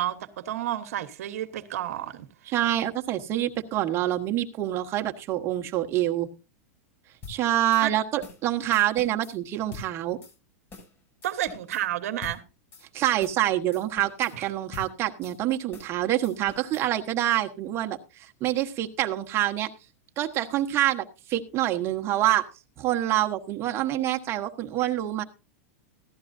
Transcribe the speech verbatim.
เอาแต่ก็ต้องลองใส่เสื้อยืดไปก่อนใช่เอาก็ใส่เสื้อยืดไปก่อนรอเราไม่มีพุงเราค่อยแบบโชว์องค์โชว์เอวใช่อ่ะแล้วก็รองเท้าด้วยนะมาถึงที่รองเท้าต้องใส่ถุงเท้าด้วยไหมใส่ใส่เดี๋ยวรองเท้ากัดกันรองเท้ากัดเนี่ยต้องมีถุงเท้าด้วยถุงเท้าก็คืออะไรก็ได้คุณอ้วนแบบไม่ได้ฟิกแต่รองเท้าเนี่ยก็จะค่อนข้างแบบฟิกหน่อยนึงเพราะว่าคนเราบอกคุณอ้วนอ้อไม่แน่ใจว่าคุณอ้วนรู้มา